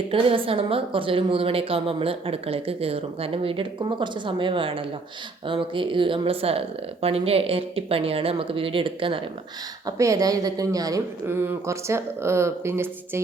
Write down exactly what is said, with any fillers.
എടുക്കുന്ന ദിവസമാകുമ്പോൾ കുറച്ചൊരു മൂന്ന് മണിയൊക്കെ ആകുമ്പോൾ നമ്മൾ അടുക്കളയ്ക്ക് കയറും. കാരണം വീഡിയോ എടുക്കുമ്പോൾ കുറച്ച് സമയം വേണമല്ലോ, നമുക്ക് നമ്മൾ പണിൻ്റെ ഇരട്ടിപ്പണിയാണ് നമുക്ക് വീഡിയോ എടുക്കുക എന്ന് പറയുമ്പോൾ. അപ്പോൾ ഏതായാലും ഇതൊക്കെ ഞാൻ കുറച്ച് പിന്നെ സ്റ്റിച്ച്